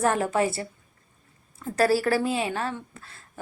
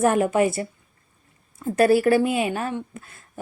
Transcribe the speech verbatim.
झालं पाहिजे. तर इकडे मी आहे ना